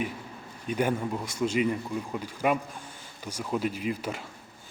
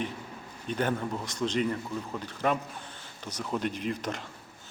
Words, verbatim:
Йде на богослужіння, коли входить в храм, то заходить вівтар